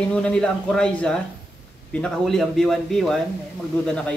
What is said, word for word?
Inuna nila ang Coryza, pinakahuli ang B one B one, eh, magduda na kayo.